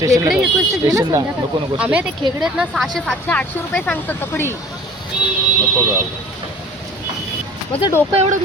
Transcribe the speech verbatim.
खेकडे घेतोस घे ना संध्याकाळी. आम्ही ते खेकड्यात ना सहाशे सातशे आठशे रुपये सांगतात तकडी. नको ग, माझं डोकं एवढं